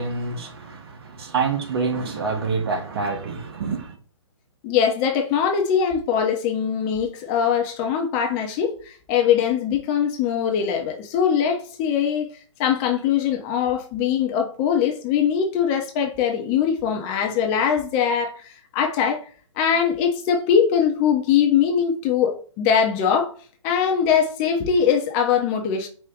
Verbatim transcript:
Science science brings a great clarity. Yes, the technology and policing makes a strong partnership. Evidence becomes more reliable. So let's say some conclusion of being a police. We need to respect their uniform as well as their attire, and it's the people who give meaning to their job, and their safety is our motivation.